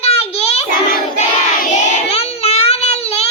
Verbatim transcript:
ಸಮುದ್ರದಾಗೆ